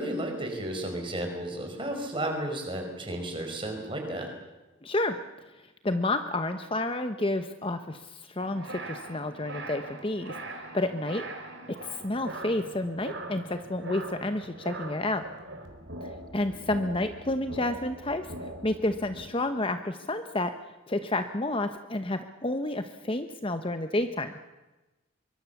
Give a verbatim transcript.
I'd like to hear some examples of how flowers that change their scent like that. Sure. The mock orange flower gives off a strong citrus smell during the day for bees, but at night, its smell fades so night insects won't waste their energy checking it out. And some night blooming jasmine types make their scent stronger after sunset to attract moths and have only a faint smell during the daytime.